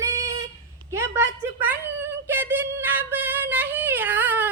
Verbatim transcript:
के बचपन के दिन अब नहीं आ